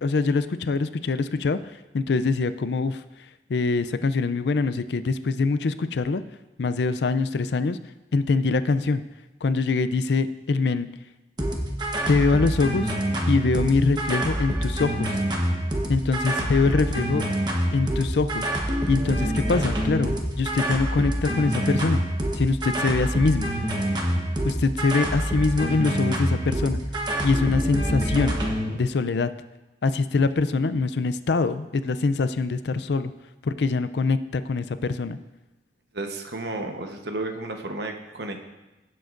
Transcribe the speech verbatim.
O sea, yo lo escuchaba y lo escuchaba y lo escuchaba, entonces decía como, uff, esta canción es muy buena, no sé qué. Después de mucho escucharla, más de dos años, tres años, entendí la canción. Cuando llegué y dice el men, te veo a los ojos y veo mi reflejo en tus ojos. Entonces veo el reflejo en tus ojos. Y entonces, ¿qué pasa? Claro, y usted ya no conecta con esa persona, sino usted se ve a sí mismo. Usted se ve a sí mismo en los ojos de esa persona. Y es una sensación de soledad. Así esté la persona, no es un estado, es la sensación de estar solo, porque ya no conecta con esa persona. Es como, o sea, usted lo ve como una forma de conectar